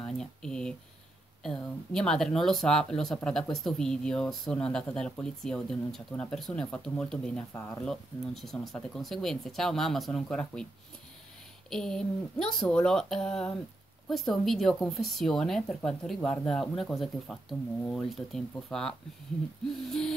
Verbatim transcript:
e uh, mia madre non lo sa, lo saprà da questo video. Sono andata dalla polizia, ho denunciato una persona e ho fatto molto bene a farlo, non ci sono state conseguenze. Ciao mamma, sono ancora qui. E non solo, uh, questo è un video confessione per quanto riguarda una cosa che ho fatto molto tempo fa.